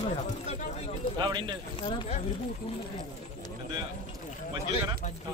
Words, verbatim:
അവിടെ ഉണ്ട്.